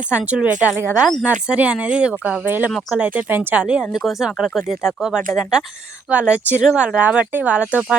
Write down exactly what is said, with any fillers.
సంచులు పెట్టాలి కదా. నర్సరీ అనేది ఒక వేల మొక్కలు అయితే పెంచాలి, అందుకోసం అక్కడ కొద్దిగా తక్కువ పడ్డదంట. వాళ్ళు వచ్చిర్రు, వాళ్ళు రాబట్టి వాళ్ళతో పాటు